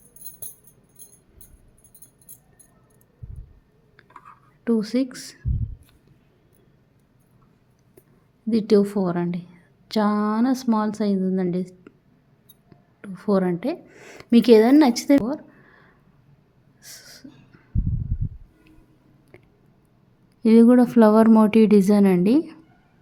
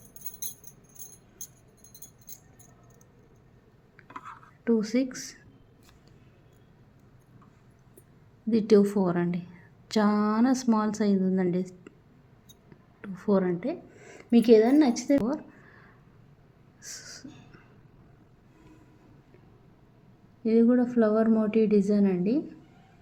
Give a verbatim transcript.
Two six, ఇది two four అండి. చాలా స్మాల్ సైజ్ ఉందండి టూ ఫోర్ అంటే. మీకు ఏదైనా నచ్చితే ఫోర్ ఇది కూడా ఫ్లవర్ మోటివ్ డిజైన్ అండి.